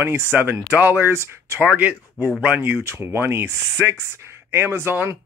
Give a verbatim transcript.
twenty-seven dollars. Target will run you twenty-six dollars. Amazon